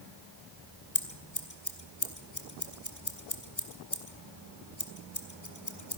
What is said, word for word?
(no speech)